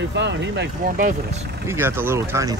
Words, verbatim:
New phone. He makes more than both of us. He got the little tiny